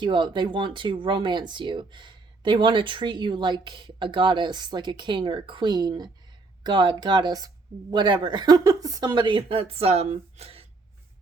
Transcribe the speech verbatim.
you out. They want to romance you. They want to treat you like a goddess, like a king or a queen, god, goddess, whatever. Somebody that's um